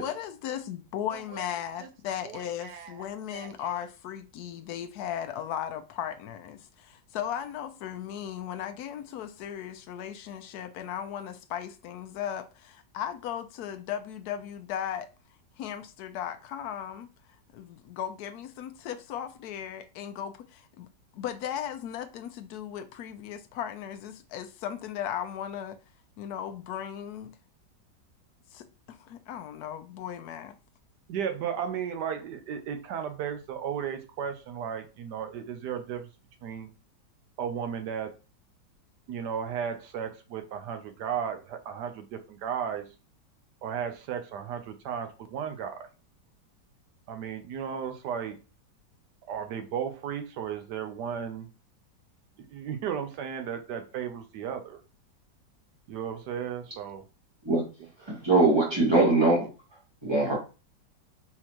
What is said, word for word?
What is this boy math that if women are freaky, they've had a lot of partners? So I know for me, when I get into a serious relationship and I want to spice things up, I go to w w w dot hamster dot com, go get me some tips off there and go put, but that has nothing to do with previous partners. It's, it's something that I want to, you know, bring to, I don't know, boy math. Yeah, but I mean, like, it, it, it kind of begs the old age question, like, you know, is there a difference between a woman that, you know, had sex with a hundred guys, a hundred different guys, or had sex a hundred times with one guy? I mean, you know, it's like, are they both freaks, or is there one, you know what I'm saying, that, that favors the other? You know what I'm saying? So, what, Joe, what you don't know won't hurt.